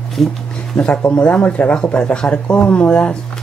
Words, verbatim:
¿sí? Nos acomodamos el trabajo para trabajar cómodas.